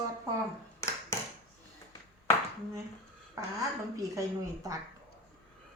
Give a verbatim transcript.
ซอสพร้อมนี่ปลาบางปีไข่หนุ่ยตัก